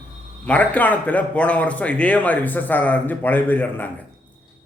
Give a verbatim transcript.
மரக்காணத்தில் போன வருஷம் இதே மாதிரி விஷசாரா இருந்து பழைய பேர் இறந்தாங்க.